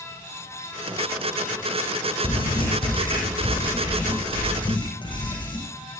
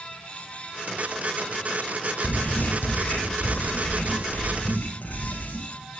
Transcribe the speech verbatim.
(no speech)